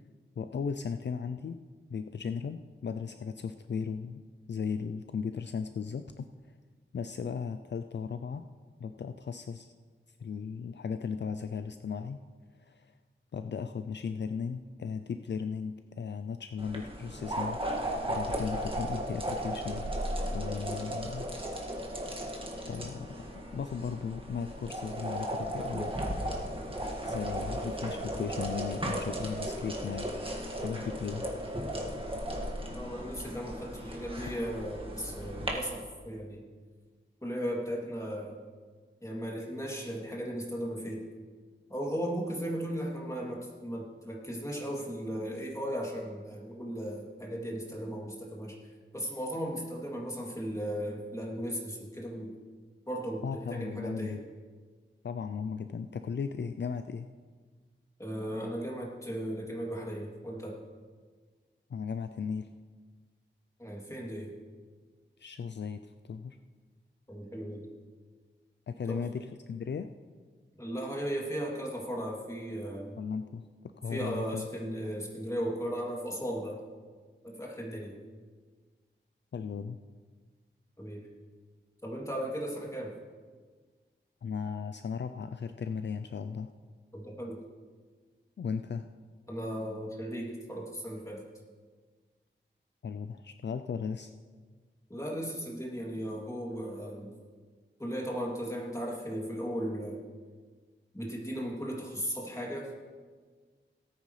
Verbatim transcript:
وأول سنتين عندي بيبقى جنرال، بدرس حاجات سوفت وير زي الكمبيوتر ساينس بالظبط. بس بقى تالتة ورابعة ببدأ أتخصص في الحاجات اللي تبع الذكاء الاصطناعي، ببدأ أخد ماشين ليرنينج، ديب ليرنينج، ناتشرال لانجويج بروسيسنج، بعد كده باخد اي بي ابلكيشن، باخد برضه ماث كورسز ليها علاقة بالبرمجة زي الديفرنشال ايكويشن والجبر والسكيت والحاجات دي كلها. أنا نفس الكلام خدت في الكلية، بس للأسف يعني الكلية بتاعتنا يعني ما لقيناش الحاجات اللي نستخدمها فيها، او هو ممكن زي ما تقول احنا ما ما ما تركزناش قوي في الاي اي عشان نقول الحاجات دي نستخدمها او ما نستخدمهاش، بس معظمها بنستخدمها مثلا في الالجوريزمز وكده، برضه اه بنحتاج طبعا الحاجات دي. طبعا مهم جدا. انت كلية ايه؟ جامعة ايه؟ آه، انا جامعه آه، الأكاديمية البحريه، وانت؟ انا جامعة النيل يعني فين دي؟ في الشيخ زايد في اكتوبر. طب حلو جدا. الأكاديمية دي طب في اسكندرية لا، هي هي فيها كذا فرع، في آه، ولا انت في في القاهرة ولا آه، فين؟ اسكن- آه، اسكندريه والقاهره، انا في اسوان بقى، في اخر الدنيا. حلو ده. حبيبي. طب انت على كده سنه كام؟ انا سنة رابعة اخر ترم ليا ان شاء الله. طب ده حلو. وانت؟ انا خريج، اتخرجت السنه اللي فاتت. حلو ده. اشتغلت ولا لسه؟ لا لسه صدقني، يعني هو آه، الكلية طبعا انت زي ما انت عارف، هي في الأول بتدينا من كل تخصصات حاجة،